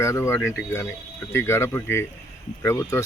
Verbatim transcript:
పేదవాడింటికి కానీ ప్రతి గడపకి ప్రభుత్వ